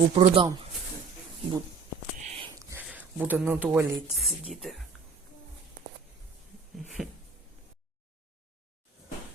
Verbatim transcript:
Продам. Буде на туалеті сидіти.